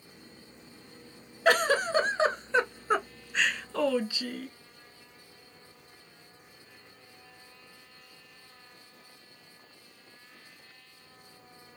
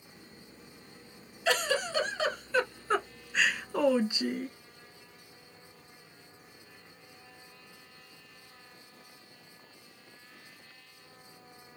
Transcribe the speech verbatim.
Oh, gee.